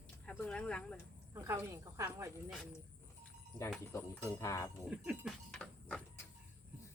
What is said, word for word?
หาเบิ่งล้างๆมันของเขาเห็นเขาค้างไว้อยู่ในอันนี้ย่างจีตกมีเครื่องทาผู